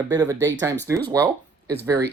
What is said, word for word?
a bit of a daytime snooze? Well, it's very